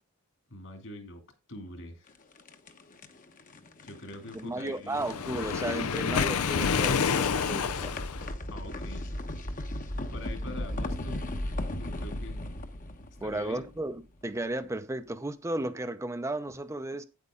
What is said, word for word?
Mayo y octubre. Yo creo que por mayo ahí... a octubre, o sea, entre mayo y octubre. Ah, ok. Por ahí para agosto. Creo que por agosto bien. Te quedaría perfecto. Justo lo que recomendamos nosotros es